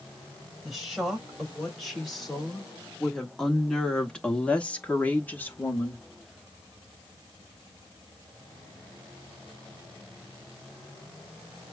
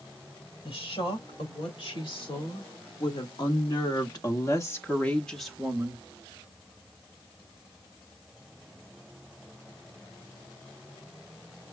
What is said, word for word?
The shock of what she saw would have unnerved a less courageous woman.